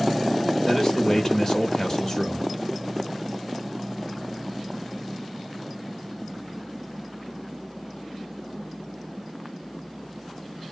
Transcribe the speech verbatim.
That is the way to Miss Oldcastle's room.